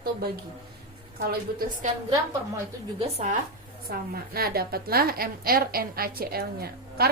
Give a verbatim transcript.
atau bagi. Kalau ibu tuliskan gram per mol itu juga sah sama. Nah, dapatlah M R N A C L-nya.